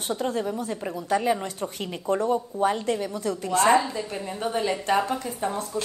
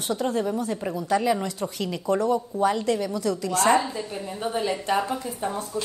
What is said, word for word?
Nosotros debemos de preguntarle a nuestro ginecólogo cuál debemos de utilizar. ¿Cuál? Dependiendo de la etapa que estamos